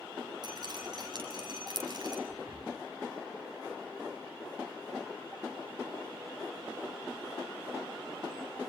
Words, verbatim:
(no speech)